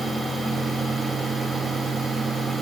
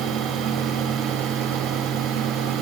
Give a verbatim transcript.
(no speech)